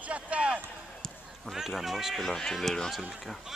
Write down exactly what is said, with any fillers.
Alla grannar spelar till Leivans Ilka.